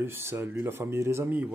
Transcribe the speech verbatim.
Salut la famille et les amis.